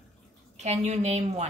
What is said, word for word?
Can you name one?